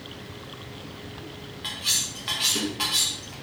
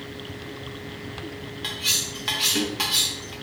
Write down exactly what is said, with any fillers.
(no speech)